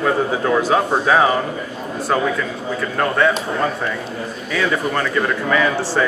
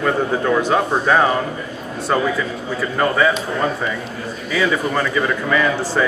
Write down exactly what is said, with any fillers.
whether the door's up or down, so we can we can know that for one thing. And if we want to give it a command to say